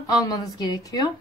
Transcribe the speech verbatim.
almanız gerekiyor.